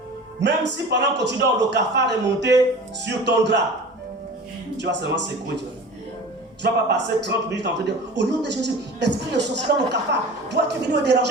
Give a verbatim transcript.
Même si pendant que tu dors, le cafard est monté sur ton drap, tu vas seulement secouer. Tu ne vas pas passer trente minutes en train de dire, au nom de Jésus, l'esprit de sorcier dans le cafard, toi qui es venu me déranger.